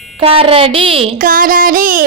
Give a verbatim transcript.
கரடி கரடி